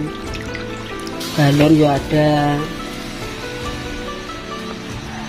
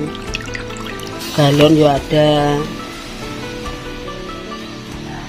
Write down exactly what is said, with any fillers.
galon juga ada.